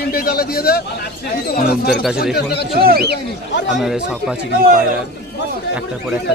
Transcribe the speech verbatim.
মুখদের কাছে দেখুন কিছু আপনাদের সব কাছে কিছু পায়রা একটার পর একটা